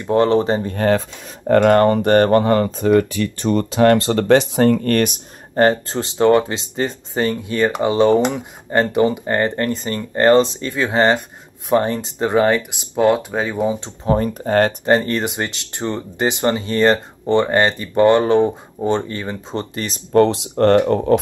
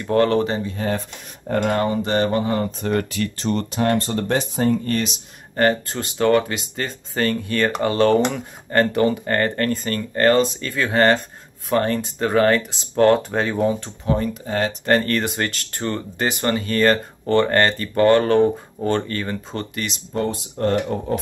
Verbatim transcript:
bar load, and we have around uh, one hundred thirty-two times. So the best thing is uh, to start with this thing here alone and don't add anything else. If you have find the right spot where you want to point at, then either switch to this one here or add the bar low, or even put these both uh, of